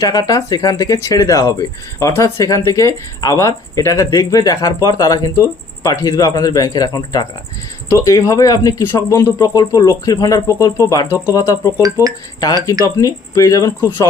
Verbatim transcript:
টাকাটা সেখান থেকে ছেড়ে দেওয়া হবে, অর্থাৎ সেখান থেকে আবার এটাকে দেখবে, দেখার পর তারা কিন্তু পাঠিয়ে দেবে আপনাদের ব্যাংকের অ্যাকাউন্টে টাকা। তো এইভাবে আপনি কৃষক বন্ধু প্রকল্প, লক্ষ্মীর ভাণ্ডার প্রকল্প, বার্ধক্য ভাতা প্রকল্প টাকা কিন্তু আপনি পেয়ে যাবেন খুব সহজ।